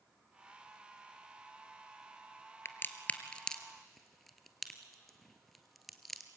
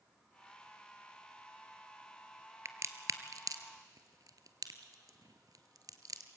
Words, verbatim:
(no speech)